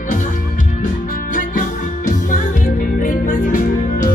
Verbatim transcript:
(no speech)